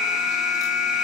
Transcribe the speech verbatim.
(no speech)